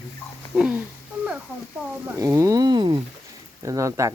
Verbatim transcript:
มันเหมือนของปลอมอ่ะอืมนอนตัก